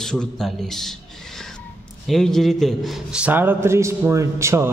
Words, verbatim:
સુડતાલીસ. એવી જ રીતે સાડત્રીસ પોઈન્ટ છ